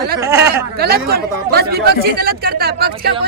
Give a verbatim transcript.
गलत गलत कौन? बस विपक्षी गलत करता है, पक्ष का